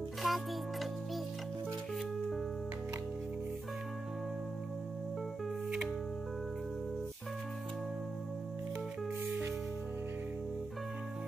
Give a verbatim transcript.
Daddy T V.